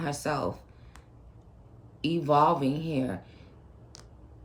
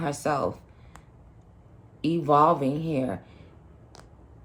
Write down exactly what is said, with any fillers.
herself evolving here.